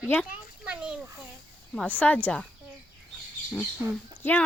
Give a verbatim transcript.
Yeah. Massage. Mm-hmm. Yeah.